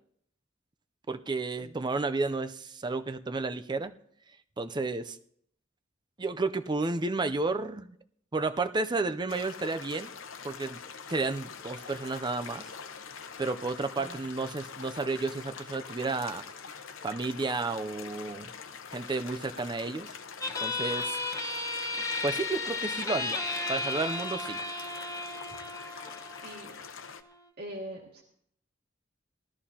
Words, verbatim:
porque tomar una vida no es algo que se tome a la ligera. Entonces, yo creo que por un bien mayor, por la parte esa del bien mayor estaría bien, porque serían dos personas nada más. Pero por otra parte, no sé, no sabría yo si esa persona tuviera familia o gente muy cercana a ellos. Entonces, pues sí, yo creo que sí lo haría. Para salvar al mundo, sí. Sí. Eh,